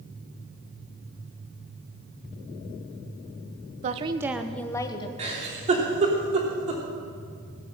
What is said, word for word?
Fluttering down, he alighted.